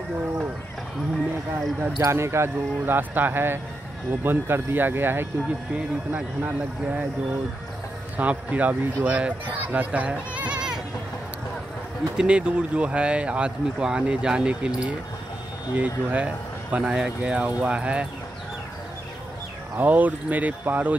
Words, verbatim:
जो घूमने का इधर जाने का जो रास्ता है वो बंद कर दिया गया है, क्योंकि पेड़ इतना घना लग गया है, जो सांप कीड़ा भी जो है रहता है। इतने दूर जो है आदमी को आने जाने के लिए ये जो है बनाया गया हुआ है। और मेरे पारो